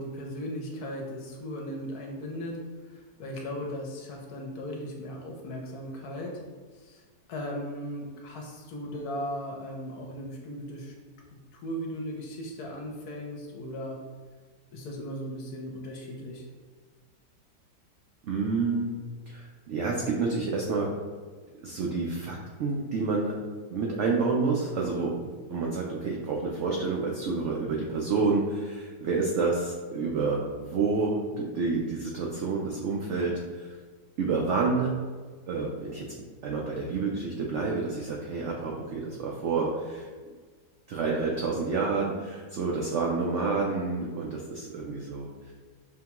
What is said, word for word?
Persönlichkeit des Zuhörenden mit einbindet, weil ich glaube, das schafft dann deutlich mehr Aufmerksamkeit. Ähm, hast du da ähm, auch eine bestimmte Struktur, wie du eine Geschichte anfängst, oder ist das immer so ein bisschen unterschiedlich? Hm, ja, es gibt natürlich erstmal so die Fakten, die man mit einbauen muss. Also wo, wo man sagt, okay, ich brauche eine Vorstellung als Zuhörer über die Person, wer ist das, über wo die, die Situation, das Umfeld, über wann, äh, wenn ich jetzt einmal bei der Bibelgeschichte bleibe, dass ich sage, hey Abraham, okay, das war vor dreieinhalbtausend Jahren, so, das waren Nomaden und das ist irgendwie so